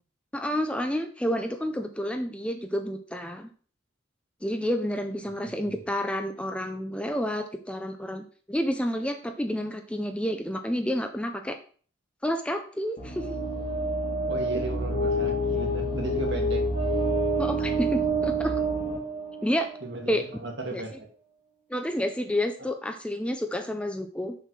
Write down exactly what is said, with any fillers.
Heeh, soalnya hewan itu kan kebetulan dia juga buta. Jadi dia beneran bisa ngerasain getaran orang lewat, getaran orang. Dia bisa ngelihat tapi dengan kakinya dia gitu. Makanya dia nggak pernah pakai kelas kaki. Oh iya nih orang kelas kaki. Tadi juga pendek. Oh, pendek. Dia, eh, Dibanding avatarnya nggak sih? pendek. Notice nggak sih dia tuh aslinya suka sama Zuko.